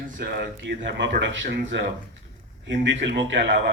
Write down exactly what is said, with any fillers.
की धर्मा प्रोडक्शंस हिंदी फिल्मों के अलावा